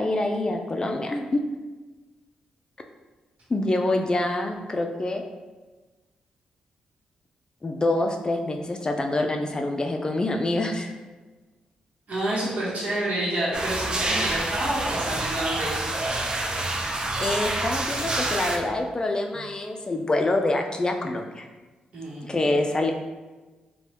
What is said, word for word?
ir ahí a Colombia. Llevo ya, creo que dos, tres meses tratando de organizar un viaje con mis amigas. Ay, súper chévere. ¿Y ya te escuchas en libertad o vas saliendo a revisar? Eh, estamos viendo que la verdad el problema es el vuelo de aquí a Colombia, Mm, que sale